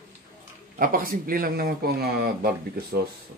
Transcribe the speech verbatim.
Napakasimple lang naman po ang uh, barbecue sauce.